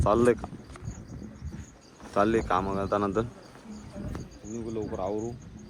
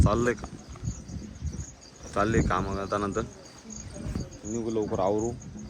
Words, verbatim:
चाललंय का चालले काम आता नंतर निघू लवकर आवरू.